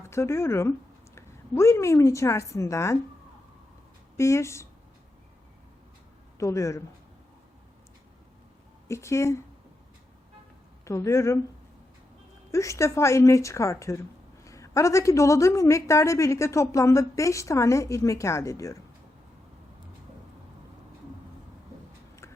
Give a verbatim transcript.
aktarıyorum. Bu ilmeğimin içerisinden bir doluyorum, iki doluyorum, üç defa ilmek çıkartıyorum. Aradaki doladığım ilmeklerle birlikte toplamda beş tane ilmek elde ediyorum.